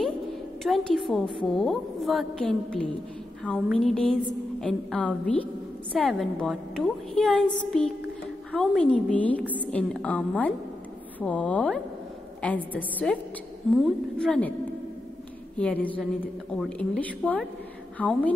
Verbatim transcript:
twenty-four for work and play. How many days in a week? seven. But to hear and speak. How many weeks in a month? four. As the swift moon runneth. Here is one old English word. How many